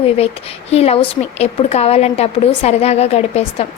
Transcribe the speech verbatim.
Vivek. He loves me. ఎప్పుడు కావాలంటే అప్పుడు సరదాగా గడిపేస్తాం.